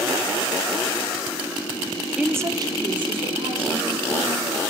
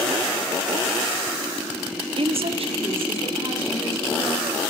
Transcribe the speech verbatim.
In such cases, it has